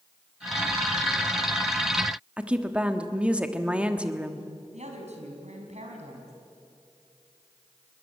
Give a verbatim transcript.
I keep a band of music in my anteroom. The other two were in Paradise.